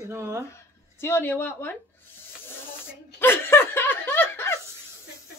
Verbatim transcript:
You know, do you only want one?